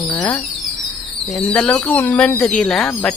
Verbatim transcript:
எந்த அளவுக்கு உண்மைன்னு தெரியல, பட்